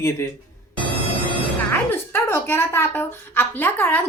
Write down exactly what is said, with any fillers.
येते. काय नुसतं डोक्याला ताप. आपल्या काळात